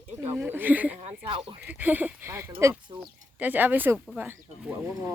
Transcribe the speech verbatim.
นี่เจ้าบุญเป็นอาหารเช้าไปกระลวกซุปแต่จะเอาไปสุกป่ะ